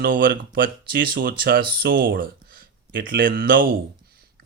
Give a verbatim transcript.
નો વર્ગ પચીસ ઓછા સોળ એટલે નવ